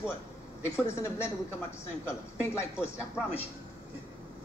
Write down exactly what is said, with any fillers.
What? They put us in the blender, we come out the same color. Pink like pussy, I promise you.